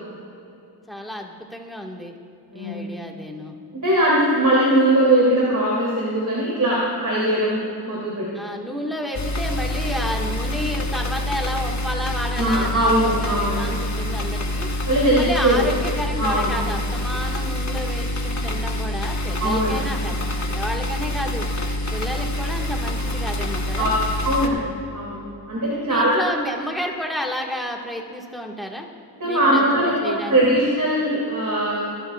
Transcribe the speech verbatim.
చాలా అద్భుతంగా ఉంది. మీ హ్మ్. ఐడియా అదేను. అంటే అది మళ్ళీ నూనెలో వేపిన ప్రాసెస్ ఎందుకని ఇట్లా ట్రై చేయడం మొదలుపెట్టాను. ఆ! నూనెలో వేపితే మళ్ళీ ఆ నూనె తర్వాత ఎలా వంపాలా, ఆ! వాడాలా అనే అవును. ఒక అవును. ఛాన్స్ ఉంటుంది అందరికి. మళ్ళీ మళ్ళీ హెల్తీ కూడా. ఆరోగ్యకరం ఆ! కూడా కాదు. అస్తమానం నూనెలో వేసుకొని తినడం కూడా పిల్లలకైనా అవునండి. పెద్ద పెద్దవాళ్ళకనే కాదు, పిల్లలకి కూడా అంత మంచిది కాదేమో ఆ! కదా! అవునండి. అవును. అంటే మీ చాలా ఇంట్లో మీ అమ్మగారు కూడా అలాగా ప్రయత్నిస్తూ ఉంటారా? అంటే మా మీకు నచ్చింది అమ్మగారేమో చేయడానికి? ట్రెడిషనల్ ఆహ్